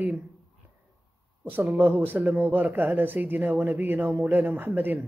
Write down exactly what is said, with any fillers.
وصلى الله وسلم وبارك على سيدنا ونبينا ومولانا محمد